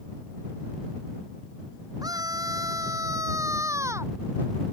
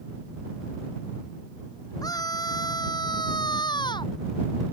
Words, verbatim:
(no speech)